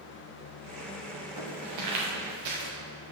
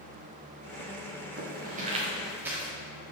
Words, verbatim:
(no speech)